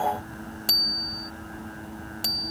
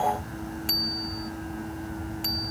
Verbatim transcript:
(no speech)